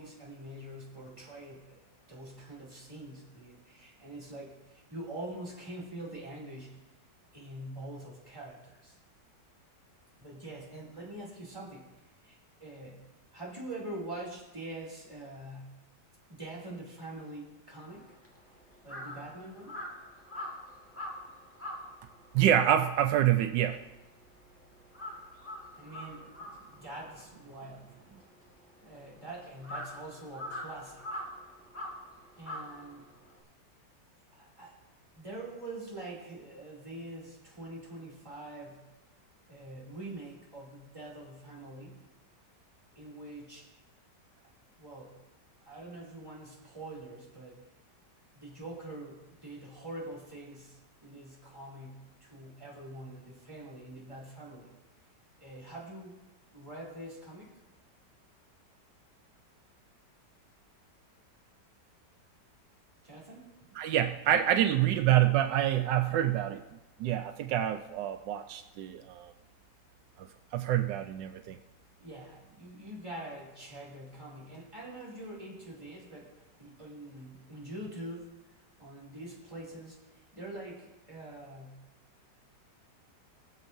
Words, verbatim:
animators portray those kind of scenes in it, and it's like you almost can feel the anguish in both of characters. But yes, and let me ask you something. Uh, have you ever watched this uh, Death in the Family comic, uh, the Batman one? Yeah, I've I've heard of it. Yeah. I mean, that's wild. Uh, that and that's also a classic. And uh, there was like uh, this twenty twenty-five uh, remake of the Death of the Family, in which, well, I don't know if you want spoilers, but the Joker did horrible things in this comic to everyone in the family, in the Bat family. Uh, have you read this comic? Jonathan? Uh, yeah, I, I didn't read about it, but I, I've heard about it. Yeah, I think I've uh, watched the, um, I've, I've heard about it and everything. Yeah, you, you gotta check that comic. And I don't know if you're into this, but on, on YouTube, on these places, they're like, uh,